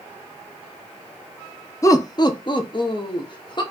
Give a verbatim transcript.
Hoo hoo hoo hoo!